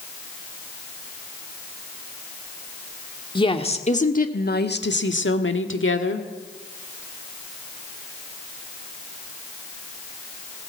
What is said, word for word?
Yes, isn't it nice to see so many together?